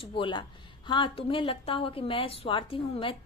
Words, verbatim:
बोला, हाँ तुम्हें लगता होगा कि मैं स्वार्थी हूं, मैं